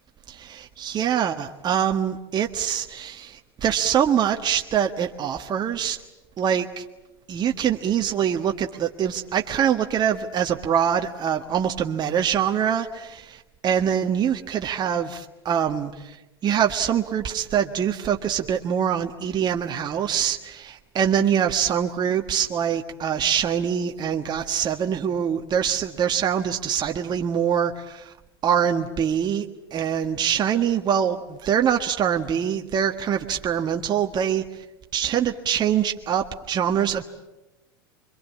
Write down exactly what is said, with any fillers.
Yeah, um, it's there's so much that it offers. Like you can easily look at the. It's, I kind of look at it as a broad, uh, almost a meta genre, and then you could have um, you have some groups that do focus a bit more on E D M and house, and then you have some groups like uh, Shiny and Got Seven who their their sound is decidedly more R and B. And Shiny, well, they're not just R and B, they're kind of experimental. They tend to change up genres a